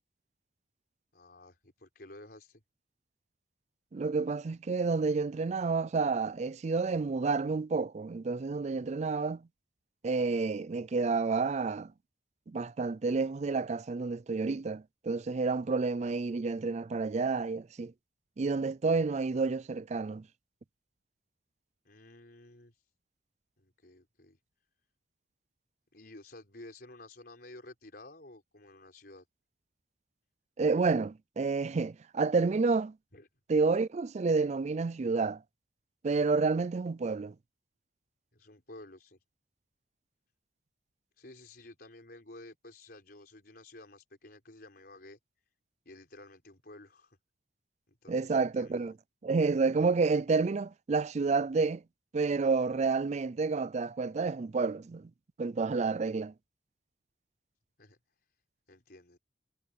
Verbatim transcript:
Ah, ¿y por qué lo dejaste? Lo que pasa es que donde yo entrenaba, o sea, he sido de mudarme un poco. Entonces, donde yo entrenaba, eh, me quedaba bastante lejos de la casa en donde estoy ahorita. Entonces, era un problema ir yo a entrenar para allá y así. Y donde estoy no hay doyos cercanos. Mm, ok, ok. ¿Y, o sea, vives en una zona medio retirada o como en una ciudad? Eh, bueno, eh, a términos teóricos se le denomina ciudad, pero realmente es un pueblo. Es un pueblo, sí. Sí, sí, sí, yo también vengo de, pues, o sea, yo soy de una ciudad más pequeña que se llama Ibagué y es literalmente un pueblo, entonces lo Exacto, entiendo. pero es eso, es como que en términos la ciudad de, pero realmente cuando te das cuenta es un pueblo, ¿no? Con todas las reglas. Entiendo.